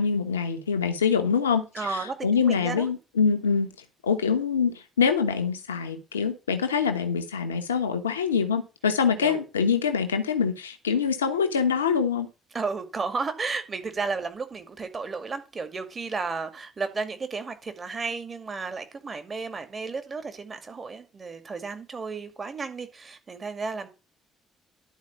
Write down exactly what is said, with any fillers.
nhiêu một ngày theo bạn sử dụng, đúng hông? Ờ, nó tiết Ủa, kiệm nhưng pin mà ví nhanh. ừm, ừm, ủa, kiểu, nếu mà bạn xài, kiểu, bạn có thấy là bạn bị xài mạng xã hội quá nhiều hông? Rồi xong rồi cái Ừ. tự nhiên cái bạn cảm thấy mình, kiểu như, sống ở trên đó luôn hông? Ừ, có. Mình thực ra là lắm lúc mình cũng thấy tội lỗi lắm, kiểu, nhiều khi là lập ra những cái kế hoạch thiệt là hay nhưng mà lại cứ mải mê, mải mê lướt lướt ở trên mạng xã hội á, rồi thời gian trôi quá nhanh đi, thành thành ra là